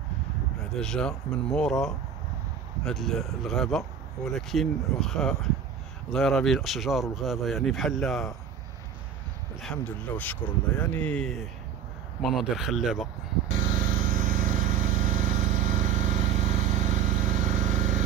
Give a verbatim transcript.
هذا جا من مورا هاد الغابة، ولكن واخا دايره به الاشجار والغابه يعني بحال الحمد لله والشكر الله، يعني مناظر خلابه.